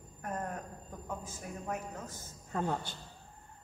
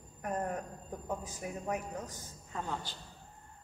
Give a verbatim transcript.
Uh, obviously the weight loss. How much?